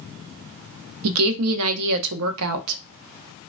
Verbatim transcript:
He gave me an idea to work out.